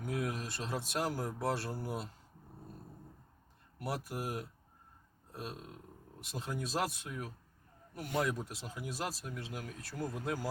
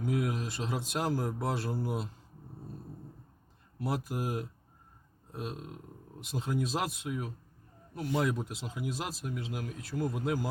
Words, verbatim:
Між гравцями бажано мати синхронізацію, ну, має бути синхронізація між ними, і чому вони мають